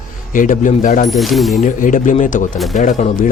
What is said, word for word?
A W M ಬೇಡ ಅಂತ ಹೇಳ್ತೀನಿ, ನೀನು ಎ ಡಬ್ಲ್ಯೂ ಎಮ್ಮೇ ತಗೋತಾನೆ. ಬೇಡ ಕಣೋ, ಬೀಳ